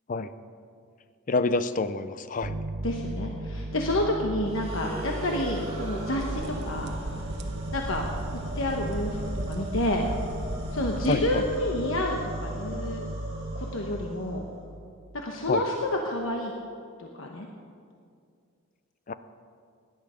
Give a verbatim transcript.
はい。選び出すと思います。はい。ですね。で、その時になんかやっぱりその雑誌とか、なんか売ってあるお洋服とか見て、その自分はいはい。に似合うとかいうことよりも、なんかそのはい。服が可愛いとかね、